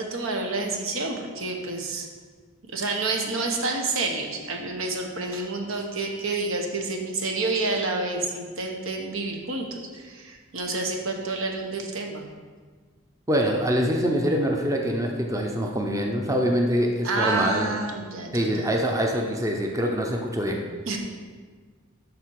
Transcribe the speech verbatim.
tomaron la decisión, porque pues, o sea, no es, no es tan serio. O sea, me sorprende un montón que, que digas que es en serio y a la vez intenten vivir juntos. No sé hace cuánto hablaron del tema. Bueno, al decir semiserio me refiero a que no es que todavía estamos conviviendo, o sea, obviamente es ah, normal. Ya, ya. Sí, a, eso, a eso quise decir, creo que no se escuchó bien.